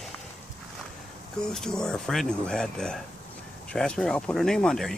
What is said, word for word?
goes to our friend who had the transfer. I'll put her name on there.